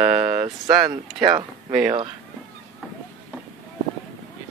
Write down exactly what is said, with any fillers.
呃，上跳没有。